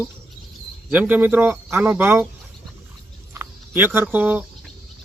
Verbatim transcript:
જેમ કે મિત્રો આનો ભાવ એક હરખો